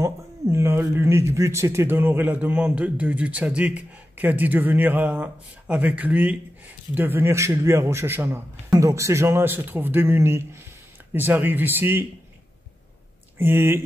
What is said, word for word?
L'unique but, c'était d'honorer la demande de, de, du tzaddik qui a dit de venir à, avec lui, de venir chez lui à Rosh Hashanah. Donc ces gens-là se trouvent démunis. Ils arrivent ici et